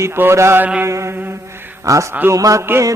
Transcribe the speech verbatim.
পরাণে আজ তোমাকে